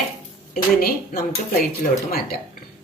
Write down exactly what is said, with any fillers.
ഇതിനെ നമുക്ക് പ്ലേറ്റിലോട്ട് മാറ്റാം.